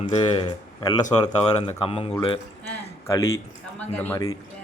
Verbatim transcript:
வந்து வெள்ளை சோறை தவிர இந்த கம்மங்கூழ் களி இந்த மாதிரி